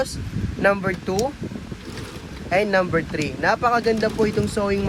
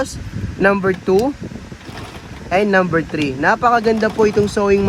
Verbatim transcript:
Number two and number three. Napakaganda po itong sewing